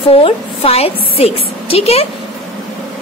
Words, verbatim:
Four five six. ठीक है,